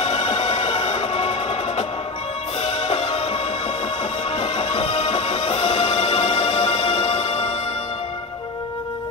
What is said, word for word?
(no speech)